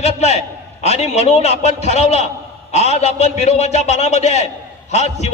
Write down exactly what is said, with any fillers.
नाही आणि म्हणून आपण ठरवला आज आपण बिरोबाच्या बनामध्ये आहे हा